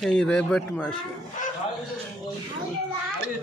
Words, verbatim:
এই রেবট মাশরুম।